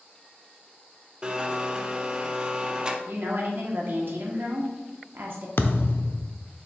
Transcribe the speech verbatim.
Do you know anything about the Antietam Colonel? asked Dickinson.